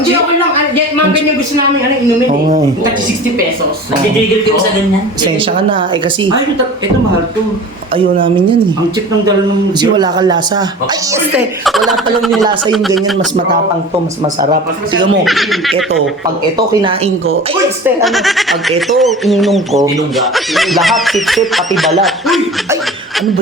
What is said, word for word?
Hindi, okay lang. Mga ganyan gusto namin ano, inumin eh. Yung thirty sixty pesos. Nagigigil ko sa ganyan. Sensya ka na. Eh kasi... Ay, ito mahal to. Ayaw namin yan eh. Ang cheap ng dala ng... Kasi wala kang lasa. Ay, este! Wala pa lang yung lasa yung ganyan. Mas matapang to. Mas masarap. Tignan mo. Ito. Pag ito kinain ko... Ay, este! Ano? Pag ito ininong ko... Lahat sip-sip pati balat. Ay! Ano ba?